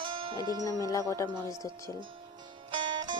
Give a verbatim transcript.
এদিকে মেলা কটা মরিচ ধরছিল।